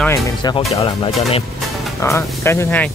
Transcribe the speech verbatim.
nói em em sẽ hỗ trợ làm lại cho anh em. Đó, cái thứ hai